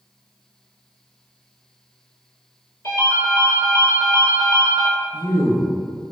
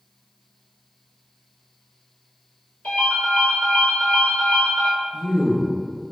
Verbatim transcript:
U